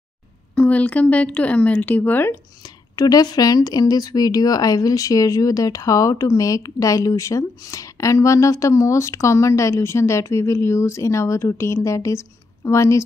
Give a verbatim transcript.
Welcome back to M L T World. Today friends, in this video I will share you that how to make dilution, and one of the most common dilution that we will use in our routine, that is one is